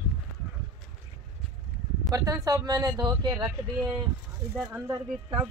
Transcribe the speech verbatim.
बर्तन सब मैंने धो के रख दिए हैं। इधर अंदर भी टब